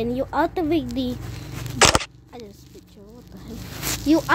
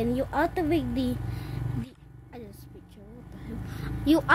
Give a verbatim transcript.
And you automatically I just picture what the hell you